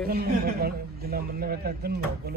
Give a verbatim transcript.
जिन्ना मन करता है